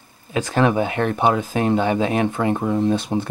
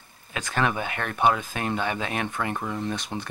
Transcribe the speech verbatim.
It's kind of a Harry Potter themed. I have the Anne Frank room. This one's